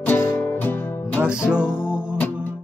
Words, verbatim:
my soul.